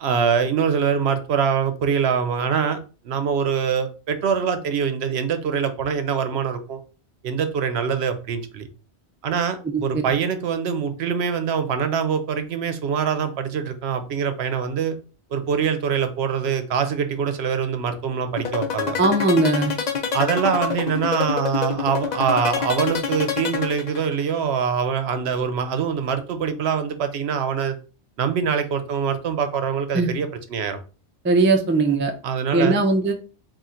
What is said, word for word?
ஆ இன்னொரு சில பேர் மருத்துவராக பொறியியல் ஆவாங்க. ஆனா, நாம ஒரு பெற்றோர்களா தெரியும். இந்த எந்த துறையில போனா என்ன வருமானம் இருக்கும்? எந்த துறை நல்லது அப்படின்னு சொல்லி. ஆனா, சரி, ஒரு சரி. பையனுக்கு வந்து முற்றிலுமே வந்து அவன் பன்னிரண்டாம் வகுப்பு வரைக்குமே சுமாரா தான் படிச்சுட்டு இருக்கான் அப்படிங்கிற பையன வந்து ஒரு பொறியியல் துறையில போடுறது, காசு கட்டி கூட சில பேர் வந்து மருத்துவம்லாம் படிக்க வைப்பாங்க. ஆமாங்க. அதெல்லாம் வந்து என்னன்னா, அவ அ அவனுக்கு தீங்கு விளைவிக்குதோ இல்லையோ, அவன் அந்த ஒரு ம அதுவும் இந்த மருத்துவ படிப்புலாம் வந்து பார்த்தீங்கன்னா, அவன நம்பி நாளைக்கு ஒருத்தவங்க மருத்துவம் பார்க்க வர்றவங்களுக்கு அது பெரிய பிரச்சனையாயிரும். சரியா சொன்னீங்க. அதனால ஏன்னா வந்து